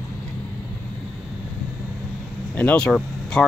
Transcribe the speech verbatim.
And those are part